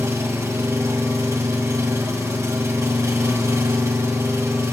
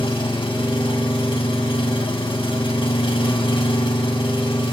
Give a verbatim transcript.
(no speech)